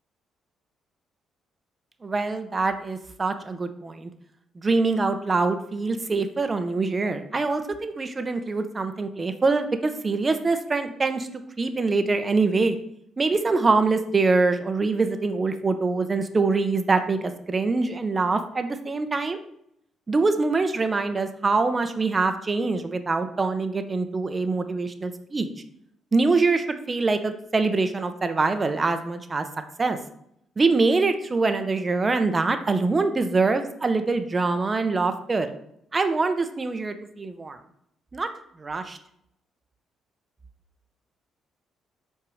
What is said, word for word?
Well, that is such a good point. Dreaming out loud feels safer on New Year. I also think we should include something playful because seriousness trend tends to creep in later anyway. Maybe some harmless dares or revisiting old photos and stories that make us cringe and laugh at the same time. Those moments remind us how much we have changed without turning it into a motivational speech. New Year should feel like a celebration of survival as much as success. We made it through another year, and that alone deserves a little drama and laughter. I want this new year to feel warm, not rushed.